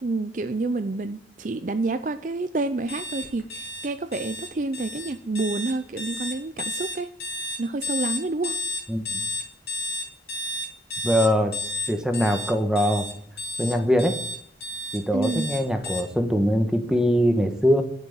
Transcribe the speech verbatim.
Ừm, kiểu như, mình mình chỉ đánh giá qua cái tên bài hát thôi thì nghe có vẻ nó thiên về cái nhạc buồn hơn, kiểu, liên quan đến cảm xúc ấy, nó hơi sâu lắng ấy, đúng không? Ừ. Giờ để xem nào cậu uh, về nhạc Việt ấy thì tớ thích Ừm, nghe nhạc của Sơn Tùng em tê pê ngày xưa.